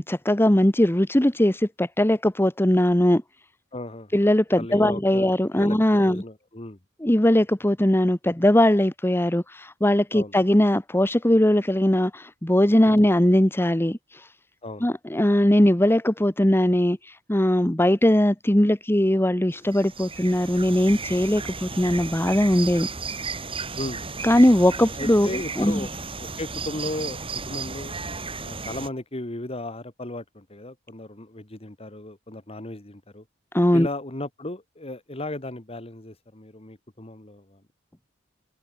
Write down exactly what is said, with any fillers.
చక్కగా మంచి రుచులు చేసి పెట్టలేకపోతున్నాను. ఆహాహా! పిల్లలు వాళ్ళివ్వక పెద్దవాళ్ళయ్యారు. ఆ! ఇవ్వలేకపోతున్నారు. హ్మ్. ఇవ్వలేకపోతున్నాను. పెద్దవాళ్ళైపోయారు. వాళ్ళకి అవును. తగిన పోషక విలువలు కలిగిన భోజనాన్ని అందించాలి. అవును. ఆహ్, ఆహ్, నేనివ్వలేకపోతున్నానే. ఆహ్, బయట తిండ్లకి వాళ్ళు ఇష్టపడిపోతున్నారు. నేనేం చేయలేకపోతున్నా అన్న బాధ ఉండేది. హ్మ్. కానీ ఒకప్పుడు అయితే ఇప్పుడు హ్మ్. ఒక్ ఒకే కుటుంలో కుటుంబంలో ఆహ్, చాలామందికి వివిధ ఆహారపు అలవాట్లుంటాయి గదా! కొందరు వెజ్ తింటారు, కొందరు నాన్ వెజ్ తింటారు. అవును. ఇలా ఉన్నప్పుడు ఎ ఎలాగ దాన్ని బ్యాలెన్స్ జేస్తారు మీరు మీ కుటుంబంలో గాని?